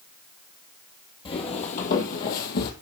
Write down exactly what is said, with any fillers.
(no speech)